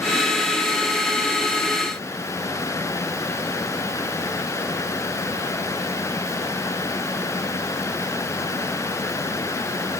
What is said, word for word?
(no speech)